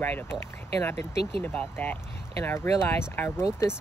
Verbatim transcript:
write a book. And I've been thinking about that. And I realized I wrote this